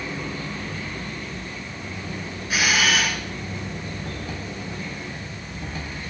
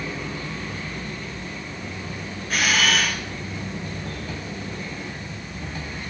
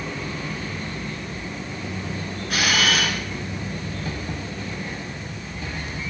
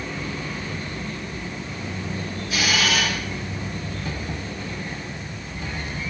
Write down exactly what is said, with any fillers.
(no speech)